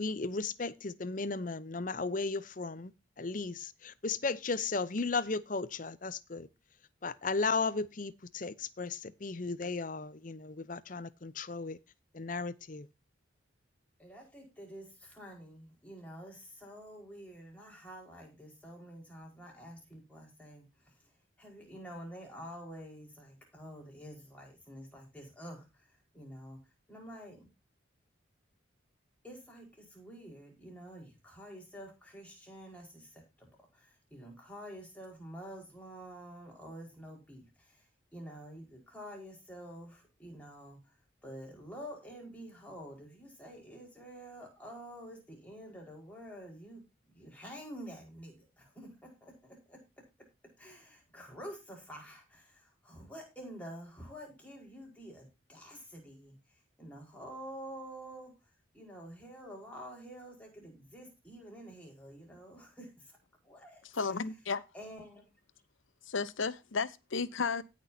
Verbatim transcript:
We respect is the minimum, no matter where you're from. At least respect yourself. You love your culture, that's good. But allow other people to express it, be who they are, you know, without trying to control it, the narrative. And I think that it's funny, you know, it's so weird. And I highlight this so many times. And I ask people, I say, have you, you know, and they always like, oh, the Israelites, and it's like this, ugh, you know. And I'm like, it's like, it's weird, you know, you call yourself Christian, that's acceptable. You can call yourself Muslim, oh, it's no beef. You know, you could call yourself, you know, but lo and behold, if you say Israel, oh, it's the end of the world, you, you hang that nigga. Crucify. What in the, what give you the audacity in the whole, you know, hell of all hells that could exist even in hell, you know? It's like, what? So, yeah. And sister, that's because